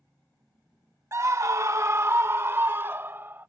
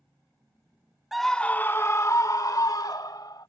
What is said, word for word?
(no speech)